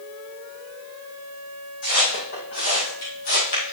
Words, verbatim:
(no speech)